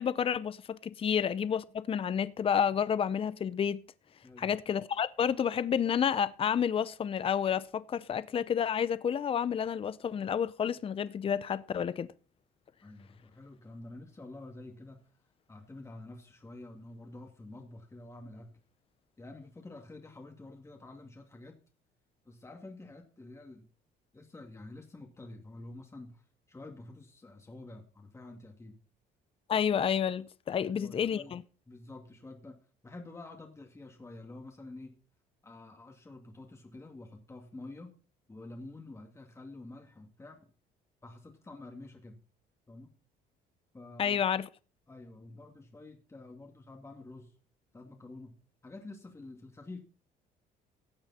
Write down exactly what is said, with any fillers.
اجرب وصفات كتير، اجيب وصفات من على النت بقى اجرب اعملها في البيت. مم. حاجات كده ساعات برضو بحب ان انا أ- اعمل وصفة من الاول، افكر في اكلة كده عايزة اكلها واعمل انا الوصفة من الاول خالص من غير فيديوهات حتى ولا كده. ايوه طب حلو الكلام ده، انا نفسي والله أبقى زي كده، اعتمد على نفسي شويه، وان هو برضه اقف في المطبخ كده واعمل اكل. يعني في الفتره الاخيره دي حاولت برضه كده اتعلم شويه حاجات، بس عارفه انت حاجات اللي هي ال- لسه يعني لسه مبتدئ، فهو اللي هو مثلا شويه بطاطس صوابع، عارفاها انت اكيد. ايوه ايوه اللي بتت- شويه بتتقلي شويه يعني. بالظبط، شويه بقى بحب بقى اقعد ابدع فيها شويه، اللي هو مثلا ايه، آه، اقشر البطاطس وكده واحطها في ميه وليمون وبعد كده خل وملح وبتاع، فحسيت تطلع مقرمشه كده، فاهمه؟ ف ايوه عارفة. ايوه، وبرده شويه، وبرده ساعات بعمل رز، ساعات مكرونه، حاجات لسه في ال- في الخفيف.